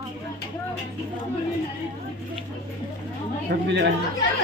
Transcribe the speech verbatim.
Nagbili ka.